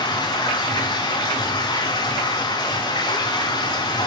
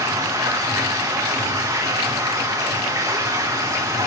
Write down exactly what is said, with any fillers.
(no speech)